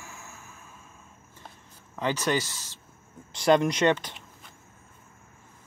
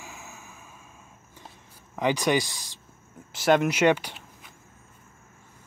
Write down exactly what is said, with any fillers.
I'd say seven shipped.